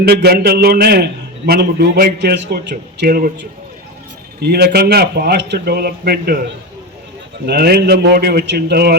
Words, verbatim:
రెండు గంటల్లోనే మనం దుబాయ్కి చేసుకోవచ్చు చేరవచ్చు. ఈ రకంగా ఫాస్ట్ డెవలప్మెంట్ నరేంద్ర మోడీ వచ్చిన తర్వాత